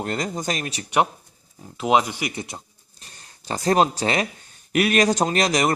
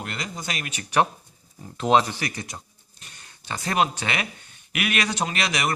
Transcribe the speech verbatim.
보기에는 선생님이 직접 도와줄 수 있겠죠. 자, 세 번째, 일, 이에서 정리한 내용을